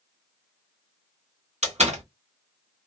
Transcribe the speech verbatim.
(no speech)